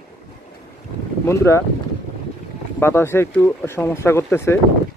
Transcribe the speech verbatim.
বন্ধুরা বাতাসে একটু সমস্যা করতেছে।